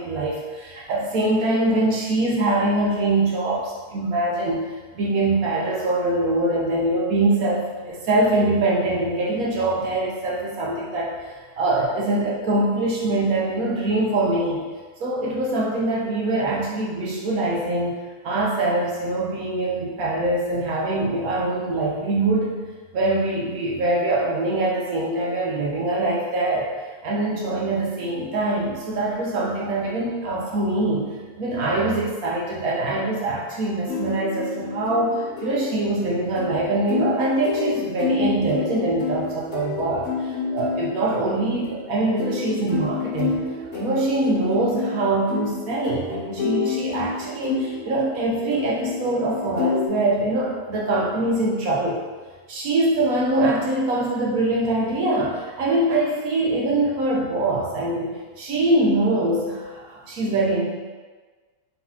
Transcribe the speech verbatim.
life. At the same time, when she's having her dream jobs, imagine being in Paris all alone, and then you know being self self independent and getting a job there itself is something that uh, is an accomplishment and you know dream for me. So it was something that we were actually visualizing ourselves, you know, being in Paris and having our own livelihood where we, we where we are earning at the same time we are living our life there and enjoying at the same time. So that was something that even uh, for me, when I was excited and I was actually mesmerized as to how you know she was living her life, and you know I think she's very intelligent in terms of her work. Uh, if not only, I mean, because she's in marketing, you know, she knows how to sell, and she she actually, you know, every episode of hers where you know the company's in trouble, she's the one who actually comes with a brilliant idea. I mean, I feel even her boss, I mean, she knows she's very